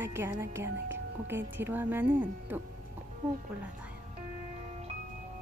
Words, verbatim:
안하게 안하게 안하게 고개 뒤로 하면은 또 호흡 올라가요.